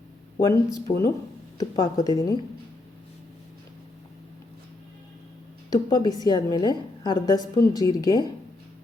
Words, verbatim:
ಒಂದು ಸ್ಪೂನು ತುಪ್ಪ ಹಾಕೋತಿದ್ದೀನಿ. ತುಪ್ಪ ಬಿಸಿ ಆದಮೇಲೆ ಅರ್ಧ ಸ್ಪೂನ್ ಜೀರಿಗೆ,